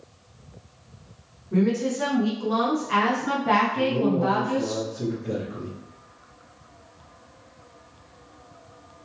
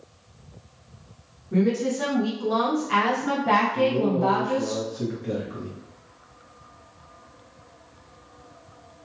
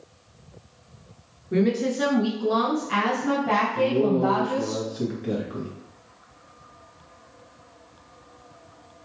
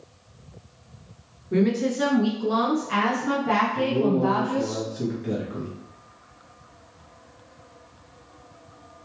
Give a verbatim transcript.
Rheumatism, weak lungs, asthma, backache, Allora vado su lumbalgias. a sympathetically.